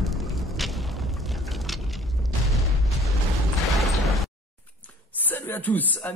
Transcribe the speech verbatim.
Salut à tous.